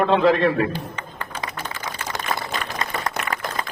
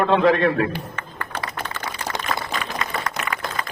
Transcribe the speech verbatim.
జరిగింది.